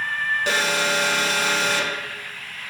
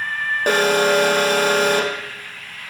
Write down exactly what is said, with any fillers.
(no speech)